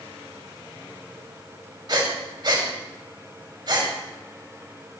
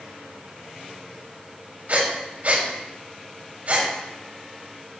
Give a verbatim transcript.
(no speech)